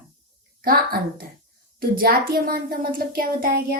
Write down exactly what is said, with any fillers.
का अंतर। तो जातीय मान का मतलब क्या बताया गया,